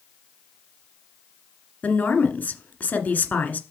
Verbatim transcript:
The Normans, said these spies,